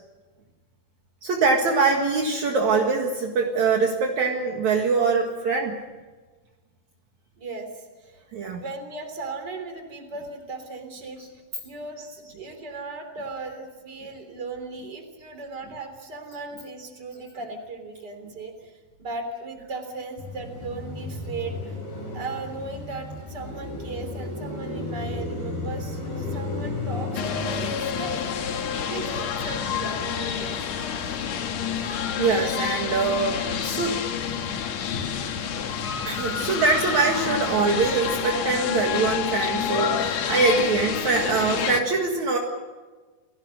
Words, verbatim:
So that's why we should always respect, uh, respect and value our friend. Yes. Yeah. When you're surrounded with the people with the friendship, you s- you cannot uh, feel lonely if you do not have someone who is truly connected, we can say. But with the friends, that lonely fade. Uh, knowing that someone cares and someone remi- remembers you, someone talks to you feels like big sense of belonging, we can say. Yes, and uh, so So that's why I should always respect and value on friends. So I agree. And fri- uh, friendship is not